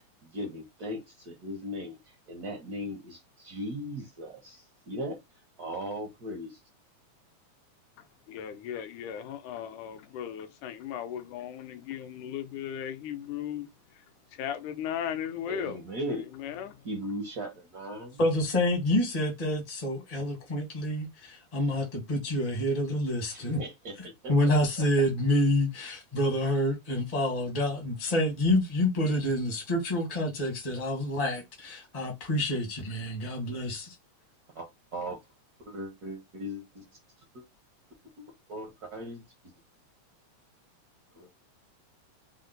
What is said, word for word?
giving thanks to his name. And that name is Jesus. See that? All praise. Yeah, yeah, yeah. Uh, uh, Brother Saint, you might well go on and give him a little bit of that Hebrews chapter nine as well. Amen. Amen. Hebrews chapter nine. Brother Saint, you said that so eloquently. I'm going to have to put you ahead of the list. When I said me, Brother Hurt, and follow Dalton, Saint, you, you put it in the scriptural context that I lacked. I appreciate you, man. God bless. All praise Lord Christ.